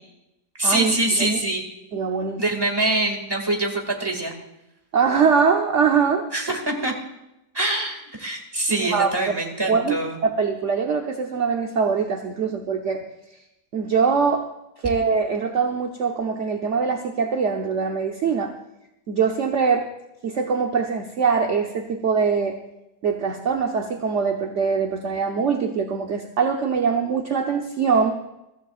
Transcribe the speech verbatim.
Sí, Ay, sí, sí, sí, sí. iba Del buenísimo. meme no fui yo, fue Patricia. Ajá, ajá. Sí, esa Wow, también me qué encantó. buena película. Yo creo que esa es una de mis favoritas incluso porque yo que he rotado mucho como que en el tema de la psiquiatría dentro de la medicina, yo siempre quise como presenciar ese tipo de, de trastornos, así como de, de, de personalidad múltiple, como que es algo que me llamó mucho la atención